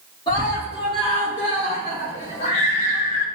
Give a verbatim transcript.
(no speech)